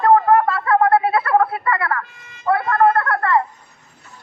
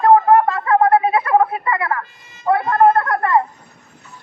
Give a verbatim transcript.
উঠবো, বাসে আমাদের নিজস্ব কোনো সিট থাকে না, ওইখানেও দেখা যায়